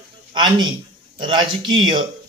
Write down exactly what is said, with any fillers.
आणि राजकीय